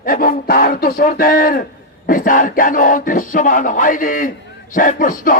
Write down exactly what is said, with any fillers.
এবং তার দোষরদের বিচার কেন দৃশ্যমান হয়নি সেই প্রশ্ন